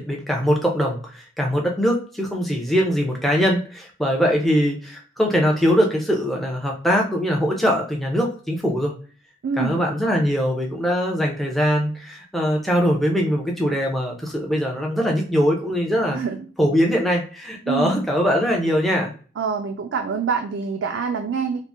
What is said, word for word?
đến cả một cộng đồng, cả một đất nước chứ không chỉ riêng gì một cá nhân. Bởi vậy thì không thể nào thiếu được cái sự, gọi là, hợp tác cũng như là hỗ trợ từ nhà nước, chính phủ rồi. Cảm ơn Ừm. bạn rất là nhiều vì cũng đã dành thời gian, ờ, trao đổi với mình về một cái chủ đề mà thực sự bây giờ nó đang rất là nhức nhối cũng như rất là phổ biến hiện nay. Đó, Ừm. cảm ơn bạn rất là nhiều nha. Ờ, mình cũng cảm ơn bạn vì đã lắng nghe